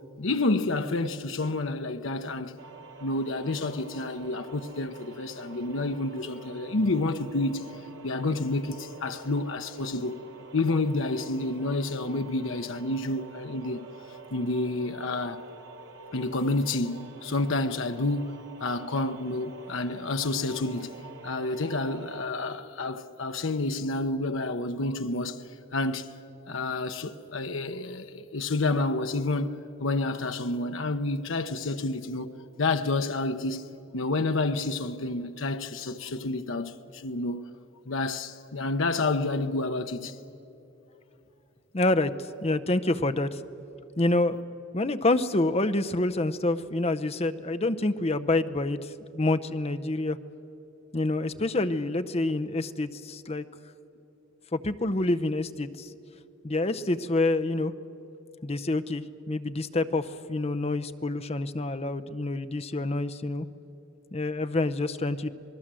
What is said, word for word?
Even if you are friends to someone like like that and you know they are doing such a thing and you approach them for the first time, they will not even do something like that. If they want to do it, they are going to make it as low as possible. Even if there is a noise or maybe there is an issue uh, in the in the uh, in the community. Sometimes I do uh, come, you know, and also settle it. Uh, I think I, uh, I've I've seen a scenario whereby I was going to mosque and uh, so, uh, a, a soldier man was even running after someone, and we try to settle it. You know, that's just how it is. You know, whenever you see something, try to set- settle it out. So, you know, that's and that's how you usually go about it. All right. Yeah, thank you for that. You know, when it comes to all these rules and stuff, you know, as you said, I don't think we abide by it much in Nigeria. You know, especially let's say in estates, like for people who live in estates, there are estates where, you know, they say, okay, maybe this type of, you know, noise pollution is not allowed, you know, reduce your noise, you know. Uh, everyone is just trying to